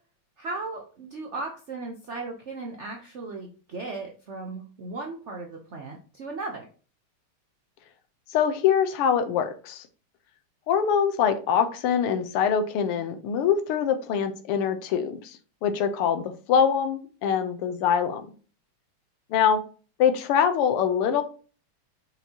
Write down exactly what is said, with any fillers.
How do auxin and cytokinin actually get from one part of the plant to another? So here's how it works. Hormones like auxin and cytokinin move through the plant's inner tubes, which are called the phloem and the xylem. Now, they travel a little